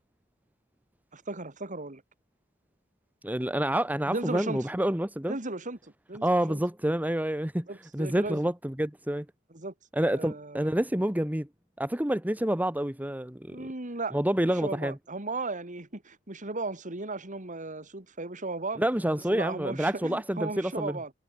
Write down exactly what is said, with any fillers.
افتكر افتكر اقول لك. ال- انا عا... انا عارفه دينزل فاهم واشنطن. وبحب اقول الممثل ده. دينزل واشنطن دينزل اه واشنطن بالظبط تمام ايوه ايوه بالظبط انا زي ازاي كرايست. اتلخبطت بجد ثواني. بالظبط انا طب انا آه... ناسي مورجان مين. على فكره هما الاثنين شبه بعض قوي مم، لا فالموضوع مش بيلخبط شبه احيانا. بعض هم اه يعني مش هنبقى عنصريين عشان هم سود فيبقوا شبه بعض. لا مش بس عنصري يا لا هم عم، مش بالعكس والله احسن هم تمثيل مش اصلا شبه منهم. بعض.